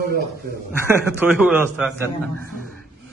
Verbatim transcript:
Toyu yaptı. Toyu yaptı hakikaten.